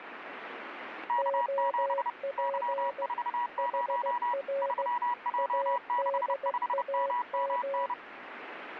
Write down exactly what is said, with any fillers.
(no speech)